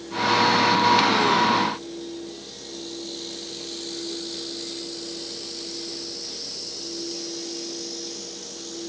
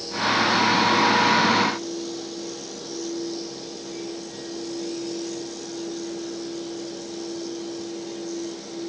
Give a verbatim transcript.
(no speech)